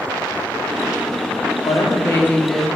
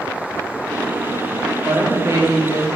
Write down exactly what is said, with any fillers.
Orang bergaya